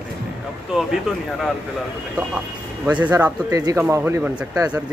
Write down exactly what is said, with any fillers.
अब तो अभी तो नहीं आ रहा हाल फिलहाल तो, तो वैसे सर आप तो तेजी का माहौल ही बन सकता है सर।